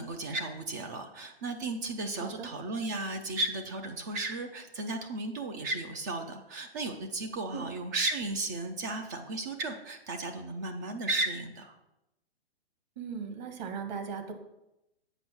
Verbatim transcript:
能够减少误解了。那定期的小组好的，讨论呀，及时的调整措施，增加透明度也是有效的。那有的机构哈、嗯。用适应型加反馈修正，大家都能慢慢的适应的。嗯，那想让大家都